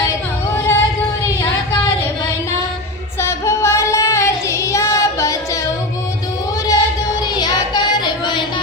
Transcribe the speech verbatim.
दूर दूरिया कर बना सब वाला जिया बचऊ दूर दूरिया कर बना